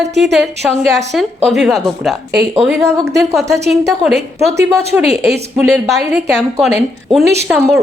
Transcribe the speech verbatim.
শিক্ষার্থীদের সঙ্গে আসেন অভিভাবকরা। এই অভিভাবকদের কথা চিন্তা করে প্রতি বছরই এই স্কুলের বাইরে ক্যাম্প করেন উনিশ নম্বর